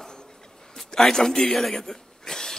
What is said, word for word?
I something here like that.